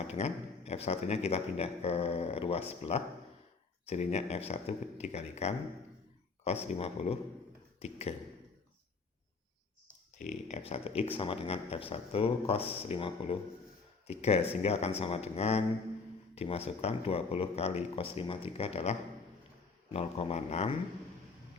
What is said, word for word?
dengan F satu nya kita pindah ke ruas sebelah, jadinya F satu dikalikan cos lima puluh tiga. Jadi F satu X sama dengan F satu cos lima puluh tiga, sehingga akan sama dengan dimasukkan dua puluh kali cos lima puluh tiga adalah nol koma enam